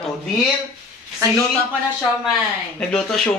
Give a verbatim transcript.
O din, si... Nagluto pa na siomay. Nagluto siomay.